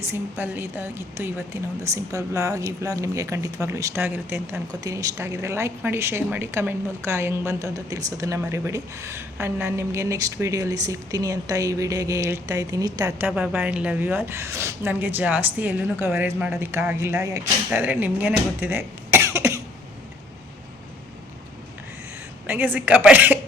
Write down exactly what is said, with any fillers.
Simple ಇದಾಗಿತ್ತು ಇವತ್ತಿನ ಒಂದು ಸಿಂಪಲ್ ವ್ಲಾಗ್. ಈ ವ್ಲಾಗ್ ನಿಮಗೆ ಖಂಡಿತವಾಗ್ಲೂ ಇಷ್ಟ ಆಗಿರುತ್ತೆ ಅಂತ ಅನ್ಕೋತೀನಿ. ಇಷ್ಟ ಆಗಿದ್ರೆ ಲೈಕ್ ಮಾಡಿ, ಶೇರ್ ಮಾಡಿ, ಕಮೆಂಟ್ ಮೂಲಕ ಹೆಂಗೆ ಬಂತು ಅಂತ ತಿಳಿಸೋದನ್ನು ಮರಿಬೇಡಿ. ಆ್ಯಂಡ್ ನಾನು ನಿಮಗೆ ನೆಕ್ಸ್ಟ್ ವೀಡಿಯೋಲಿ ಸಿಗ್ತೀನಿ ಅಂತ ಈ ವಿಡಿಯೋಗೆ ಹೇಳ್ತಾ ಇದ್ದೀನಿ. ಟಾಟಾ ಬಾಯ್ boy and love you all. ನನಗೆ ಜಾಸ್ತಿ ಎಲ್ಲೂ ಕವರೇಜ್ ಮಾಡೋದಕ್ಕಾಗಿಲ್ಲ, ಯಾಕೆಂತಂದರೆ ನಿಮಗೇನೆ ಗೊತ್ತಿದೆ ನನಗೆ ಸಿಕ್ಕಾಪಟ್ಟೆ